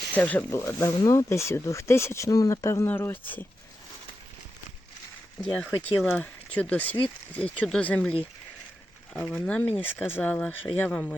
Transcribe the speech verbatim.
Це вже було давно, десь у двохтисячному, напевно, році. Я хотіла чудо світ, чудо землі, а вона мені сказала, що я вам